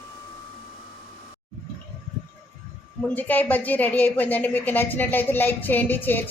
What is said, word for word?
ముంజికాయ bajji ready అయిపోయిందండి. మీకు నచ్చినట్లయితే లైక్ చేయండి, షేర్